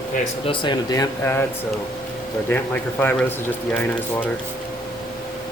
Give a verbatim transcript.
Okay, so it does say on a damp pad, so the damp microfiber, this is just the ionized water.